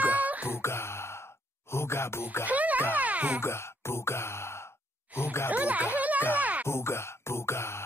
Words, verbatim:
booga, ooga booga, ga, ooga booga, ooga booga, ga, ooga booga.